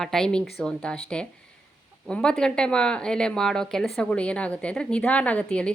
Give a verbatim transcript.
ಆ ಟೈಮಿಂಗ್ಸು ಅಂತ ಅಷ್ಟೇ. ಒಂಬತ್ತು ಗಂಟೆ ಮೇಲೆ ಮಾಡೋ ಕೆಲಸಗಳು ಏನಾಗುತ್ತೆ ಅಂದರೆ ನಿಧಾನಗತಿಯಲ್ಲಿ